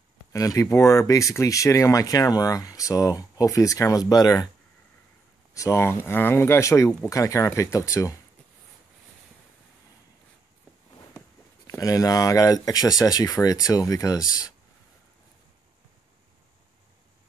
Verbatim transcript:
And then people were basically shitting on my camera, so hopefully this camera's better. So I'm going to show you what kind of camera I picked up too. And then uh, I got an extra accessory for it too, because